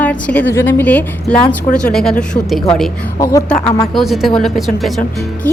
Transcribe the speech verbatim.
আর ছেলে দুজনে মিলে লাঞ্চ করে চলে গেল শুতে ঘরে। অগত্যা আমাকেও যেতে হলো পেছন পেছন। কি